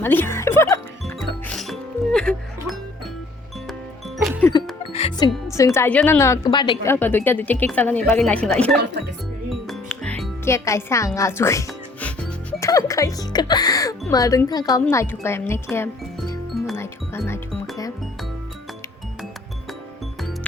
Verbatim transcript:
മതി. Sừng-sừng nó nó ba địch ở tôi cho tôi check kích sao nó ba cái này sừng lại kia cái sang à rồi cái mà đừng thang có này chụp em này kia, này chụp cái này chụp một cái